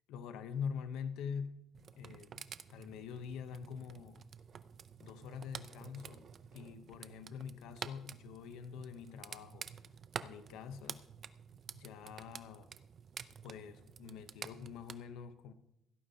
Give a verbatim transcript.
Los horarios normalmente eh, al mediodía dan como dos horas de descanso y por ejemplo en mi caso yo yendo de mi trabajo a mi casa ya pues me tiro más o menos como